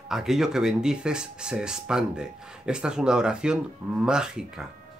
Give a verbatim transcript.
Aquello que bendices se expande. Esta es una oración mágica